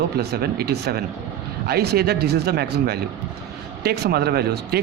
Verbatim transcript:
plus seven, it is seven. I say that this is the maximum value. Take some other values. Take